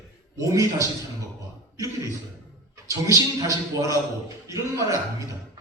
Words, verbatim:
몸이 다시 사는 것과 이렇게 돼 있어요. 정신이 다시 부활하고 이런 말을 안 합니다.